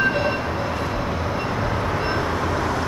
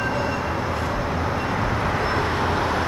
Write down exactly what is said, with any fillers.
(no speech)